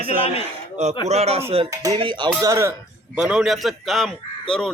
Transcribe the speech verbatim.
कुऱ्हाड असेल, देवी अवजार बनवण्याचं काम करून